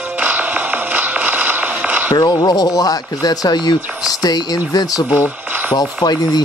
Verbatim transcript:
Barrel roll a lot, because that's how you stay invincible while fighting the